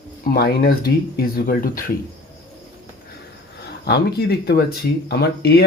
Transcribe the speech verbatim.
Minus D is equal to three. আমি কি দেখতে পাচ্ছি, আমার এ